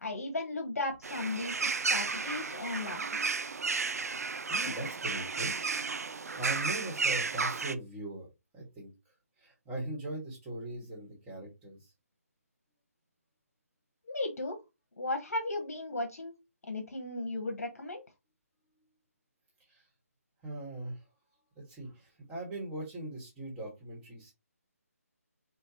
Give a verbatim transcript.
I even looked up some basic strategies online. That's delicious. I'm more of a passive viewer, I think. I enjoy the stories and the characters. Me too. What have you been watching? Anything you would recommend? Uh, let's see. I've been watching this new documentary